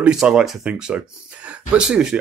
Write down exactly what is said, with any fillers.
At least I like to think so. But seriously,